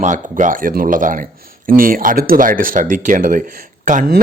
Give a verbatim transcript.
മാക്കുക എന്നുള്ളതാണ്. ഇനി അടുത്തതായിട്ട് ശ്രദ്ധിക്കേണ്ടത് കണ്ണ്